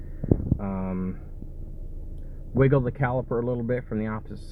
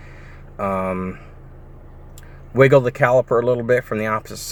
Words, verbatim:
Um, wiggle the caliper a little bit from the opposite